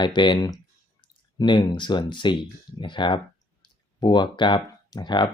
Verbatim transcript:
เป็นหนึ่งส่วนสี่นะครับบวกกับนะครับ